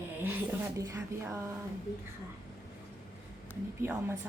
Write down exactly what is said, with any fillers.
สวัสดีค่ะพี่ออมสวัสดีค่ะวันนี้พี่ออมมา